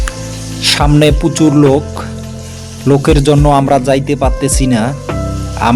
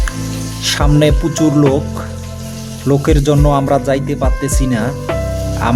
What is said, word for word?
সামনে প্রচুর লোক, লোকের জন্য আমরা যাইতে পারতেছি না।